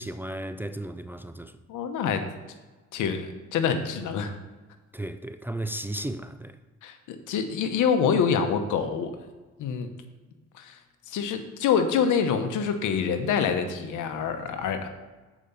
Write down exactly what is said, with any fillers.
喜欢在这种地方上厕所。哦，那还挺真的很直男。对对，他们的习性嘛，对。其实因因为我有养过狗，嗯，其实就就那种就是给人带来的体验而而